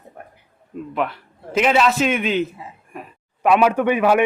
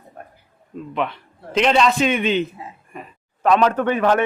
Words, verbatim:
বাহ, ঠিক আছে, আসছি দিদি। হ্যাঁ, তো আমার তো বেশ ভালো